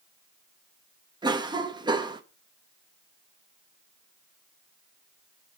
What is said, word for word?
(no speech)